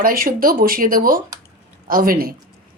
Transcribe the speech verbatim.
কড়াই শুদ্ধ বসিয়ে দেবো ওভেনে।